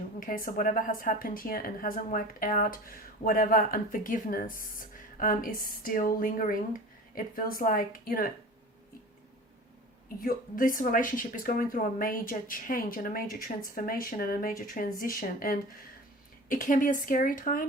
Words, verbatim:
Okay, so whatever has happened here and hasn't worked out, whatever unforgiveness um, is still lingering, it feels like, you know, you, this relationship is going through a major change and a major transformation and a major transition. And it can be a scary time